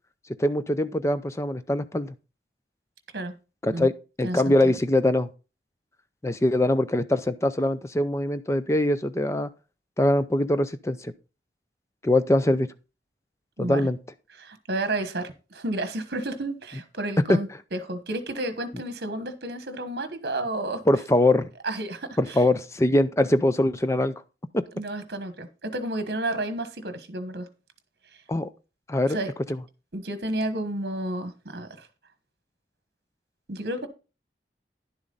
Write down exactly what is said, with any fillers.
Si estás mucho tiempo te va a empezar a molestar la espalda, Claro. Mm, ¿cachai? En tiene cambio la sentido. bicicleta no. La bicicleta no, porque al estar sentado solamente haces un movimiento de pie y eso te va, te va a dar un poquito de resistencia, que igual te va a servir, Vale, totalmente. lo voy a revisar. Gracias por el, por el consejo. ¿Quieres que te cuente mi segunda experiencia traumática o...? Por favor, Ah, ya. por favor, siguiente, a ver si puedo solucionar algo. No, esto no creo. Esto como que tiene una raíz más psicológica, en verdad. Oh, a O ver, sea, escuchemos. yo tenía como... A ver. Yo creo que